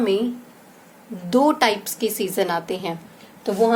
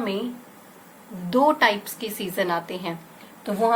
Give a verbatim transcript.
में दो टाइप्स के सीजन आते हैं, तो वो